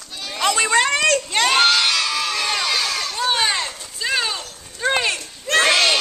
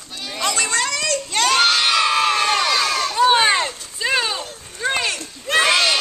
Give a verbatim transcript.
Are we ready? Yeah!